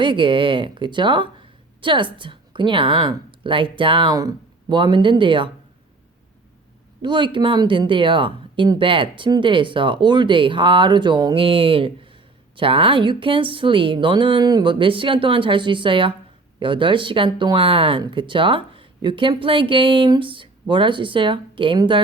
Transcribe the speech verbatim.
에게 그죠? just 그냥 lie down 뭐 하면 된대요? 누워있기만 하면 된대요. in bed 침대에서 all day 하루 종일. 자, you can sleep 너는 뭐 몇 시간 동안 잘 수 있어요? 여덟 시간 동안 그쵸? you can play games 뭘 할 수 있어요? 게임도 할